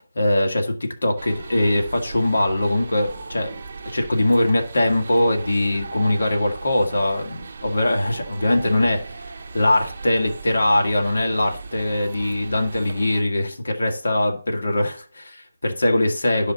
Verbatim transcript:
eh, cioè su TikTok e, e faccio un ballo, comunque cioè, cerco di muovermi a tempo e di comunicare qualcosa. Ovver- cioè, ovviamente non è l'arte letteraria, non è l'arte di Dante Alighieri che, che resta per, per secoli e secoli.